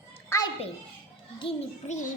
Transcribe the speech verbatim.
I pay. Give me free.